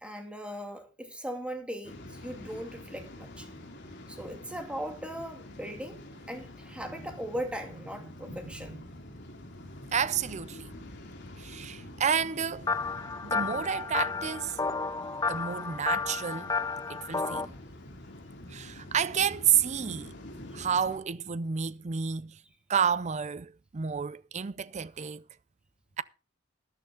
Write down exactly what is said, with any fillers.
and uh, if someone takes you don't reflect much. So it's about uh, building and habit over time, not perfection. Absolutely. And uh, the more I practice, the more natural it will feel. I can see how it would make me calmer, more empathetic,